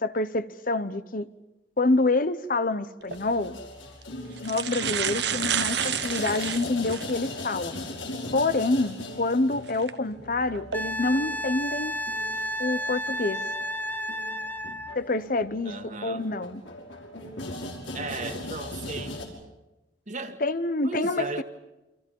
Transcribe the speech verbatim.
essa percepção de que quando eles falam espanhol, nós brasileiros temos mais facilidade de entender o que eles falam. Porém, quando é o contrário, eles não entendem o português. Você percebe isso uhum. ou não? É, não sei. Já... Tem, tem uma explicação.